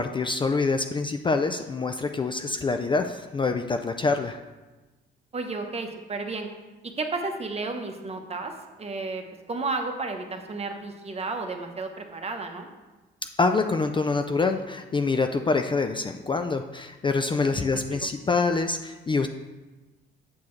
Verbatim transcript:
Compartir solo ideas principales muestra que buscas claridad, no evitar la charla. Oye, ok, súper bien. ¿Y qué pasa si leo mis notas? Eh, pues, ¿cómo hago para evitar sonar rígida o demasiado preparada, no? Habla con un tono natural y mira a tu pareja de vez en cuando. Eh, Resume las ideas principales y